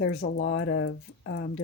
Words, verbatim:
there's a lot of um,